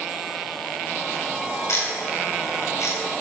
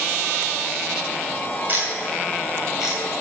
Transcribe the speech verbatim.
(no speech)